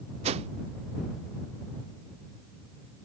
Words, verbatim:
(no speech)